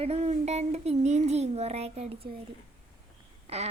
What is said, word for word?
ഇവിടെ ഉണ്ടാണ്ട് പിന്നെയും ചെയ്യും, കുറേയൊക്കെ അടിച്ചു വരും.